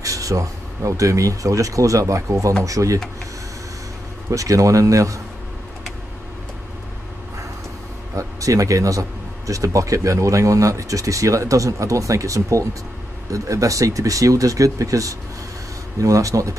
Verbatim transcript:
So that'll do me. So I'll just close that back over and I'll show you what's going on in there. Uh, same again, there's a just a bucket with an O-ring on that just to seal it. It doesn't. I don't think it's important at this side to be sealed as good, because you know that's not the